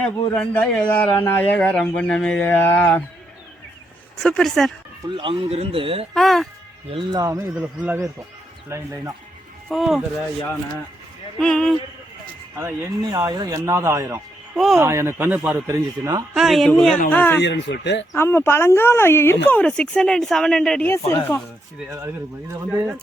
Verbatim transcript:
Super sir. Full அங்கிருந்து எல்லாமே இதுல ஃபுல்லாவே இருக்கும் லைன் லைனா. குதிரை, யானை, அதான் எண்ணி ஆயிரம் எண்ணாத ஆயிரம். எனக்கு கண்ணு பார்வை தெரிஞ்சிச்சுன்னா செய்யறேன்னு சொல்லிட்டு. ஆமா, பழங்காலம் இருக்கும், ஒரு six hundred seven hundred years இருக்கும். இது வந்து